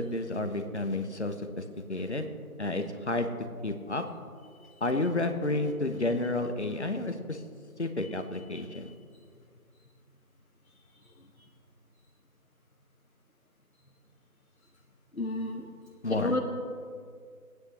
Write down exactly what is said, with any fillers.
These are becoming so sophisticated, uh, it's hard to keep up. Are you referring to general A I or specific application? Mm, it More. would